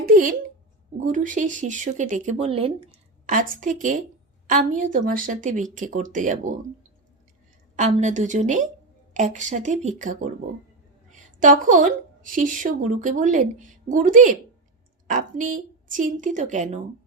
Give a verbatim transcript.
একদিন গুরু সেই শিষ্যকে ডেকে বললেন, আজ থেকে আমিও তোমার সাথে ভিক্ষে করতে যাব, আমরা দুজনে একসাথে ভিক্ষা করব। তখন শিষ্য গুরুকে বললেন, গুরুদেব, আপনি চিন্তিত কেন?